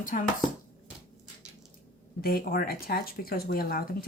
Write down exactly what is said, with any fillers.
Sometimes they are attached because we allow them to